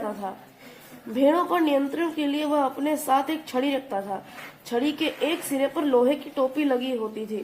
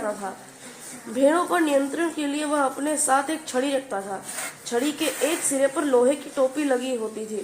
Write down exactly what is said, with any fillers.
था। भेड़ों पर नियंत्रण के लिए वह अपने साथ एक छड़ी रखता था। छड़ी के एक सिरे पर लोहे की टोपी लगी होती थी।